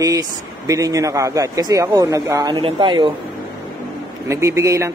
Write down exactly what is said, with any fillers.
is bilhin nyo na kagad. Kasi ako, nag, uh, ano lang tayo, nagbibigay lang